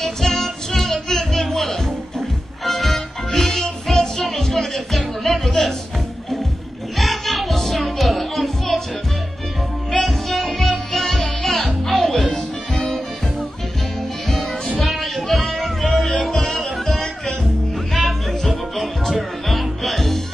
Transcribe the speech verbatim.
Remember this. Now I was somebody, unfortunately. Met someone down in life, always. That's why you don't worry about a thing, 'cause nothing's ever gonna turn out right.